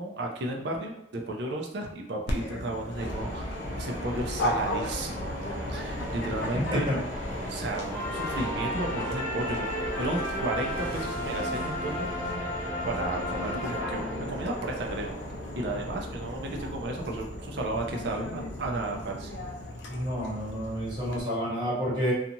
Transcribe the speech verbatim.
aquí en el barrio de pollo roster y papita tabona llegó ese pollo saladísimo, literalmente, o sea, un sufrimiento por ese pollo, fueron cuarenta pesos me hacen un pollo para comer lo que comida presa, creo, y la demás, yo no me quise comer eso, pero su salada que sabe a nada, casi. No, no, no, eso no sabe a nada porque